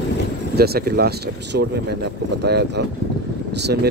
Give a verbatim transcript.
जैसा कि last episode में मैंने आपको बताया था, इससे